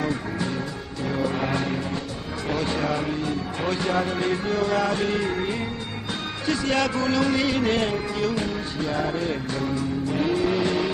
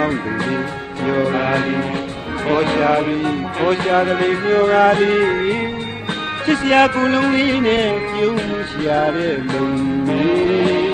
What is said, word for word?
မျိုးကားလေးခေါ်ရှာပြီးခေါ်ရှာတယ်မျိုးကားလေးချစ်စရာကိုလုံးလေးနဲ့ပြုံးရှာတဲ့လုံ